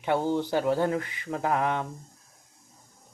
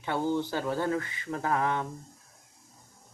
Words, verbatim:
ठौ सर्वधनुष्मताम्।